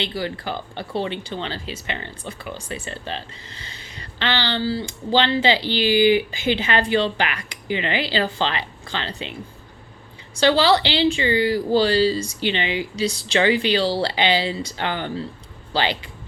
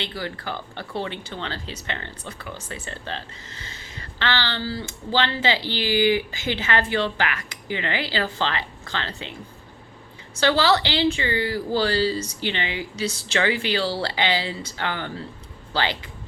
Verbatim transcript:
a good cop, according to one of his parents. Of course, they said that. Um, one that you, who'd have your back, you know, in a fight kind of thing. So while Andrew was, you know, this jovial and, um, like,